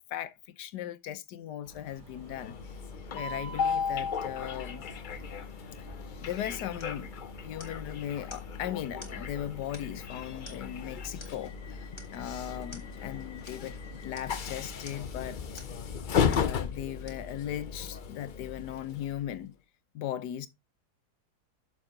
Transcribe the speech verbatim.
fact fictional testing also has been done, where I believe that um, there were some human remain. uh, I mean, uh, there were bodies found in Mexico, um, and they were lab tested, but uh, they were alleged that they were non-human bodies